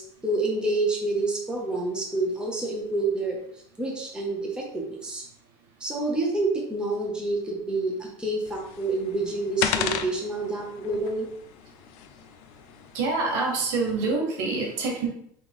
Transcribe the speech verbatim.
to engage with these programs could also improve their reach and effectiveness. So, do you think technology could be a key factor in bridging this educational gap globally? Yeah, absolutely. Technology